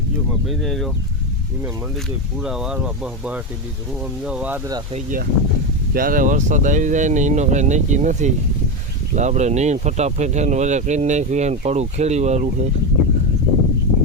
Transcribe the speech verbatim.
યોમાં બેને રહ્યો એને મંડી દઈ પૂરા વારવા બહ બહાટી દીધું. હું સમજો વાદળા થઈ ગયા, જ્યારે વરસાદ આવી જાય ને એનો કાંઈ નક્કી નથી, એટલે આપણે નીણ ફટાફટ છે ને વજે કરી નાખ્યું એને પડું ખેડીવાળું છે.